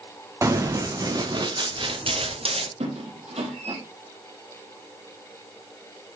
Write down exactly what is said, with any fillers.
(no speech)